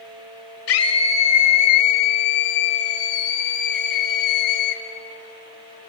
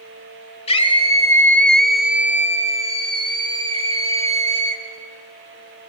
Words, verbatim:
(no speech)